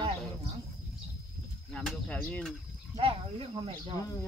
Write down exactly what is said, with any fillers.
Làm vô khảo riêng. Đây là riêng không mẹ cho.